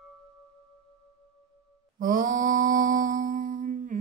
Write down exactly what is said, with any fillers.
ॐ